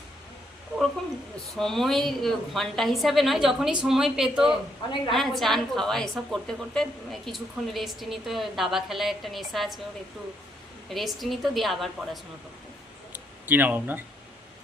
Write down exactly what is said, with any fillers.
ওরকম সময় ঘন্টা হিসাবে নয়, যখনই সময় পেত হ্যাঁ চান খাওয়া এসব করতে করতে কিছুক্ষণ রেস্ট নিত। দাবা খেলায় একটা নেশা আছে ওর, একটু রেস্ট নিত দিয়ে আবার পড়াশোনা করতো। কি নাম আপনার?